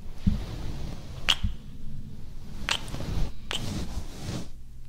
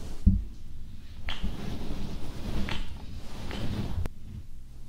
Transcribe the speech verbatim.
(no speech)